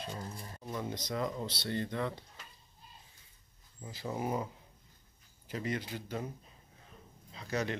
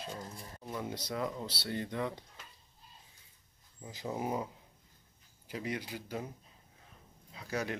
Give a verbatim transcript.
ما شاء الله. والله النساء أو السيدات ما شاء الله كبير جدا. حكى لي